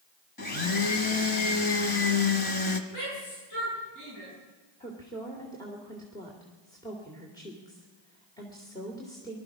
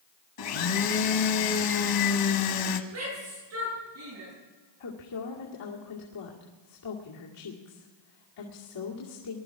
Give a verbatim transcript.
Her pure and eloquent blood spoke in her cheeks, and so distinct